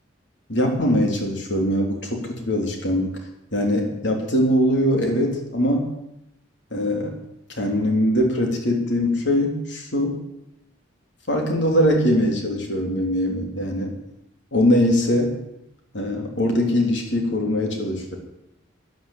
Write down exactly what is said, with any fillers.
Yapmamaya çalışıyorum ya. Bu çok kötü bir alışkanlık. Yani yaptığım oluyor evet ama e, kendimde pratik ettiğim şey şu. Farkında olarak yemeye çalışıyorum yemeğimi. Yani o neyse e, oradaki ilişkiyi korumaya çalışıyorum.